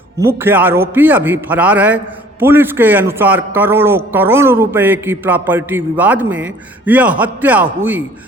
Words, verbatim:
मुख्य आरोपी अभी फरार है। पुलिस के अनुसार करोड़ों करोड़ रुपए की प्रॉपर्टी विवाद में यह हत्या हुई।